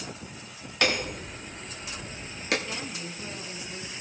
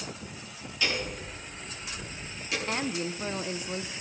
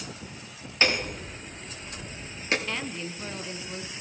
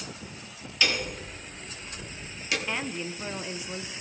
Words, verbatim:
And the internal influence